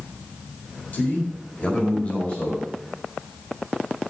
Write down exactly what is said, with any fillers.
See, the other move is also